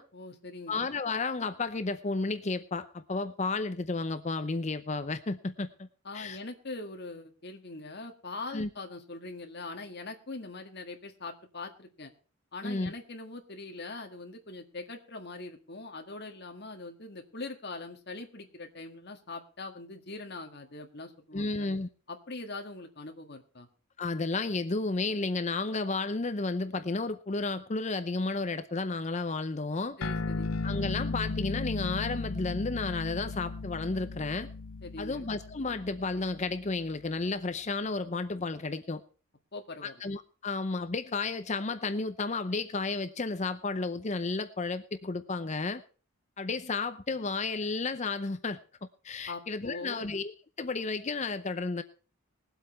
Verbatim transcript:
ஓ! சரிங்க. வார வாரம் அவங்க அப்பாகிட்ட ஃபோன் பண்ணி கேட்பா. "அப்பா பால் எடுத்துட்டு வாங்கப்பா" அப்படின்னு கேட்பா அவ. ஆ எனக்கு ஒரு கேள்விங்க. பால் ம், சாதம் சொல்றீங்கல்ல, ஆனா எனக்கும் இந்த மாரி நெறைய பேர் சாப்ட்டு பார்த்துருக்கேன். ஆனா ம். எனக்கு என்னவோ தெரியல, அது வந்து கொஞ்சம் தெகட்டுற மாரி இருக்கும். அதோட இல்லாம அது வந்து இந்த குளிர்காலம், சளி பிடிக்கிற டைம்லலாம் சாப்ட்டா வந்து ஜீரணம் ஆகாது அப்டிலாம் சொல்லுவாங்க. ம். அப்படி ஏதாவது உங்களுக்கு அனுபவம் இருக்கா? அதெல்லாம் எதுவுமே இல்லைங்க. நாங்க வாழ்ந்தது வந்து பார்த்தீங்கன்னா, ஒரு குளிரா குளிர் அதிகமான ஒரு இடத்துல தான் நாங்கலாம் வாழ்ந்தோம். சரி, சரி. அங்கலாம் பார்த்தீங்கன்னா, நீங்க ஆரம்பத்துலருந்து நான் அத தான் சாப்பிட்டு வளர்ந்துருக்கிறேன். சரிங்க. அதுவும் பசுமாட்டு பால் தான் கிடைக்கும் எங்களுக்கு. நல்ல ஃப்ரெஷ்ஷான ஒரு மாட்டுப்பால் கிடைக்கும். அப்போ பரவால்ல. அந்த மா ஆமா. அப்படியே காய வச்சு அம்மா தண்ணி ஊத்தாம அப்படியே காய வச்சு அந்த சாப்பாடுல ஊத்தி நல்லா குழப்பி குடுப்பாங்க. அப்படியே சாப்பிட்டு வாயெல்லாம் சாதமா இருக்கும். அப்போ கிட்டத்தட்ட நான் ஒரு எட்டாவது படிக்கிற வரைக்கும் நான் அத தொடர்ந்தேன்.